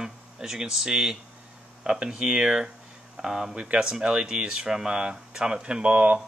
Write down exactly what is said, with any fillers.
As you can see up in here, um, we've got some L E Ds from uh, Comet Pinball.